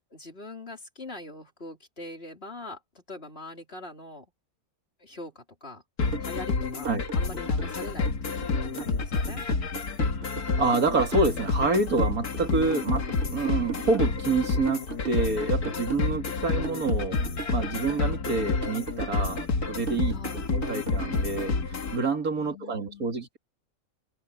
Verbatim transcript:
自分が好きな洋服を着ていれば、例えば周りからの評価とか、流行りとか、はい。あんまり流されないっていう感じですかね。ああ、だからそうですね、流行りとは全く、まうん、ほぼ気にしなくて、やっぱ自分の着たいものを、まあ、自分が見て気に入ったら、それでいいってはい。思うタイプなんで、ブランドものとかにも正直